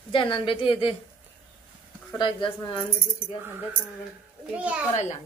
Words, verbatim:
जाना बेटी ये दे फ्राई ग्लास में आने बेटी गया संदे तो फ्राई लान